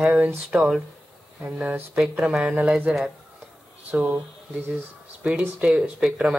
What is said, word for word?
I have installed an uh, Spectrum Analyzer app. So this is Speedy Spectrum